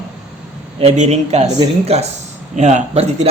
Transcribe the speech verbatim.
Lebih ringkas. Lebih ringkas. Ya. Berarti tidak